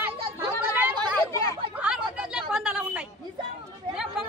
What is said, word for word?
పందాలు ఉన్నాయి.